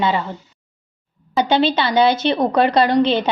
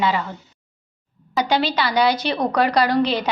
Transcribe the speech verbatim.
आहोत. आता मी तांदळाची उकड काढून घेत